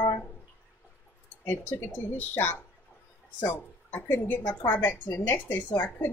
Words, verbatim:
car and took it to his shop. So I couldn't get my car back to the next day, so I couldn't